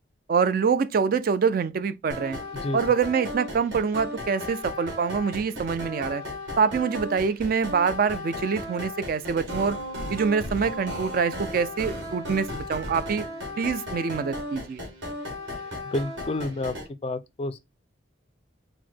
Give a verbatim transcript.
और लोग चौदह चौदह घंटे भी पढ़ रहे हैं जी, और जी। अगर मैं इतना कम पढ़ूँगा तो कैसे सफल हो पाऊँगा? मुझे ये समझ में नहीं आ रहा है। तो आप ही मुझे बताइए कि मैं बार-बार विचलित होने से कैसे बचूँ और ये जो मेरा समय खंड टूट रहा है इसको कैसे टूटने से बचाऊँ? आप ही प्लीज़ मेरी मदद कीजिए। बिल्कुल, मैं आपकी बात को